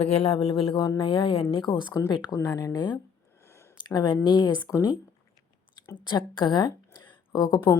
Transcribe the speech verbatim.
కూరగాయలు అవైలబుల్గా ఉన్నాయో అవన్నీ కోసుకొని పెట్టుకున్నానండి. అవన్నీ వేసుకుని చక్కగా ఒక పొంగు